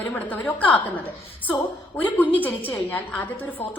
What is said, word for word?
എടുത്തവരും ഒക്കെ ആക്കുന്നത്. സോ ഒരു കുഞ്ഞ് ജനിച്ചു കഴിഞ്ഞാൽ ആദ്യത്തെ ഒരു ഫോർത്ത്